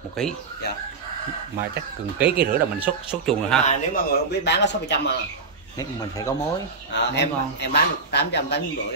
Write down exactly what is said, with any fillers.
một ký. Dạ. Mà chắc cần ký cái rưỡi là mình xuất xuất chuồng rồi ha. À, nếu mà người không biết bán có sáu phần trăm mà. Nếu mình phải có mối. À, em ngon. Em bán được tám trăm tám mươi rưỡi.